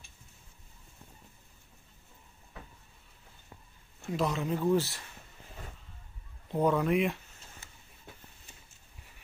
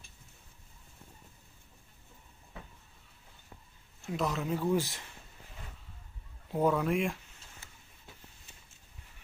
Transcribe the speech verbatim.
ظهر مجوز ورانية